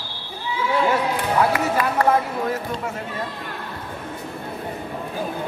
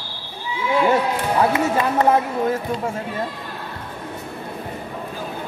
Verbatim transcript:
आगे जान में लागी वो एक दो परसेंट